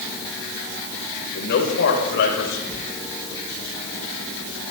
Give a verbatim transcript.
No spark that I perceive.